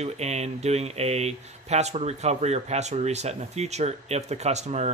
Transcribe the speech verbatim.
in doing a password recovery or password reset in the future if the customer